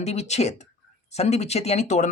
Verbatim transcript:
संधि विच्छेद, संधि विच्छेद यानी तोड़ना